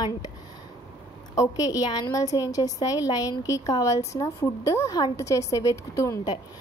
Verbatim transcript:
Hunt. Okay, ఈ animals ఏం చేస్తాయి, లయన్కి కావాల్సిన ఫుడ్ హంట్ చేస్తాయి, వెతుకుతూ ఉంటాయి.